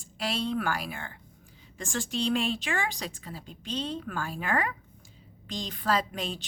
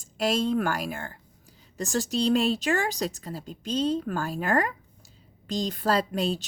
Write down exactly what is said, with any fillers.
A minor. This is D major, so it's going to be B minor, B flat major.